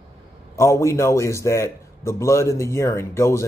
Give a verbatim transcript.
All we know is that the blood in the urine goes